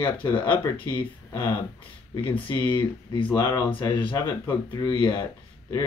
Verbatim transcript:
Up to the upper teeth, um, we can see these lateral incisors haven't poked through yet. They're